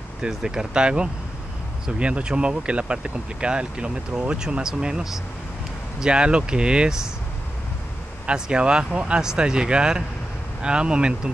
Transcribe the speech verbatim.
desde Cartago, subiendo Chomogo, que es la parte complicada, el kilómetro ocho más o menos, ya lo que es hacia abajo hasta llegar a Momentum